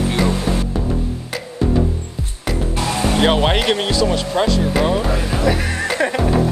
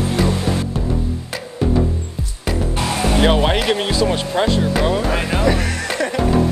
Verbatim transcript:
Beautiful. Yo, why are you giving you so much pressure, bro? I know.